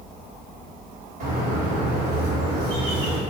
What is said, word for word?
(no speech)